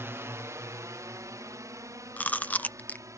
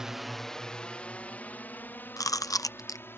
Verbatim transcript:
(no speech)